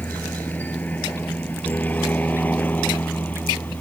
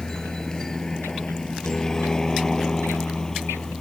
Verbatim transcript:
(no speech)